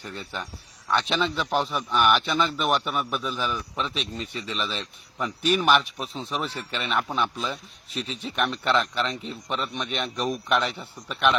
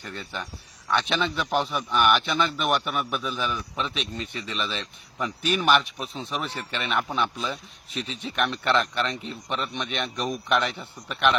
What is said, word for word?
ठेवायचा. अचानक जर पावसात अचानक जर वातावरणात बदल झाला परत एक मेसेज दिला जाईल. पण तीन मार्च पासून सर्व शेतकऱ्यांनी आपण आपलं शेतीची कामे करा, कारण की परत म्हणजे गहू काढायचं असतं तर काढा.